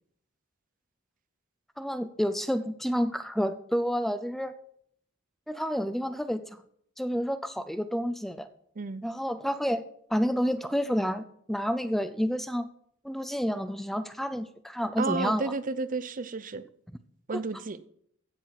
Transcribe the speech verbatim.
他们有趣的地方可多了，就是就是他们有的地方特别巧，就比如说烤一个东西，嗯。然后他会把那个东西推出来，拿那个一个像温度计一样的东西，然后插进去看它怎么哦，对对样了。对对对，是是是，温度计。